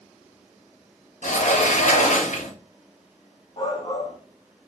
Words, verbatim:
(no speech)